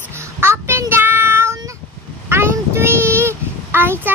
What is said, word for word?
Up and down. I'm three. I'm seven.